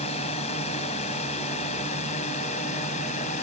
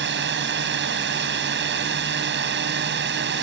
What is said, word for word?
(no speech)